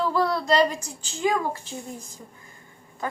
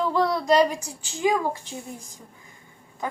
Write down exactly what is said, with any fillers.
було дев'ять чівок чи вісім.